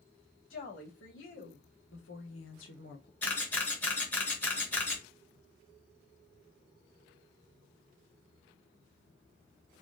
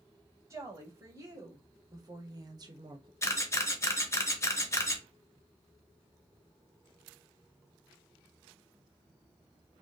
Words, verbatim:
Jolly for you, before he answered more.